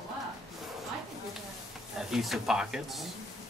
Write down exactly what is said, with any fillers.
Adhesive pockets.